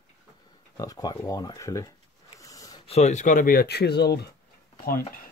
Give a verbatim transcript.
That's quite worn actually. So it's got to be a chiselled point